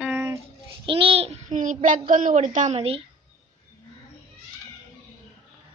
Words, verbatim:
ഇനി പ്ലഗ് ഒന്ന് കൊടുത്താൽ മതി.